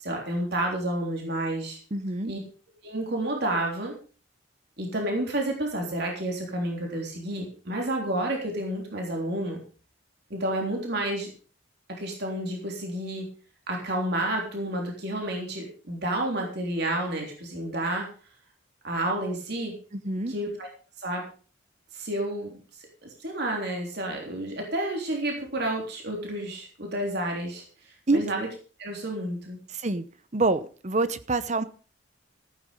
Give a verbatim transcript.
sei lá, perguntar dos alunos mais Uhum. e me incomodava e também me fazia pensar: "Será que esse é o caminho que eu devo seguir?". Mas agora que eu tenho muito mais aluno, então é muito mais a questão de conseguir acalmar a turma do que realmente dar o material, né, tipo assim, dar a aula em si, Uhum. que me faz pensar se eu se sei lá, né, sei lá, eu até cheguei a procurar outros outros outras áreas, mas Ent nada que me interessou muito. Sim. Bom, vou te passar um